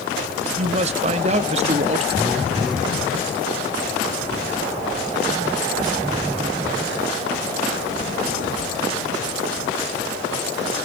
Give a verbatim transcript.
You must find out, Mister Walt.